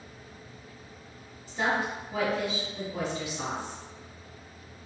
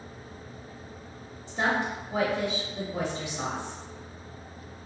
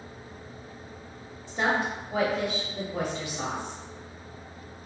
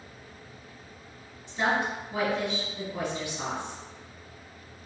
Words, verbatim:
Stuffed whitefish with oyster sauce.